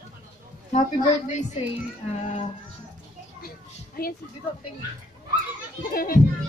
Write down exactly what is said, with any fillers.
Happy birthday, Say. Uh... Ayan, si Bibop.